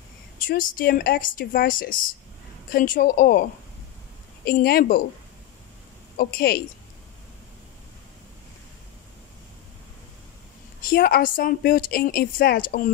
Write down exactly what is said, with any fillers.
Choose D M X devices. Control all. Enable. OK. Here are some built-in effects on